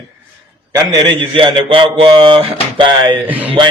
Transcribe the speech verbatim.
ka m na-ere njizi ya nekwa akwụkwọ mpai